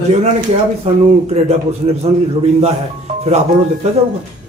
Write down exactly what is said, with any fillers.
ਜੇ ਉਹਨਾਂ ਨੇ ਕਿਹਾ ਵੀ ਸਾਨੂੰ ਕੈਨੇਡਾ ਪੁਲਿਸ ਨੇ ਸਾਨੂੰ ਲੋੜੀਂਦਾ ਹੈ, ਫਿਰ ਆਪ ਵੱਲੋਂ ਦਿੱਤਾ ਜਾਊਗਾ।